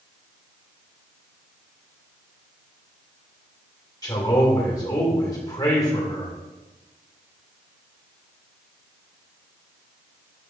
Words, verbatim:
Shall always, always pray for her.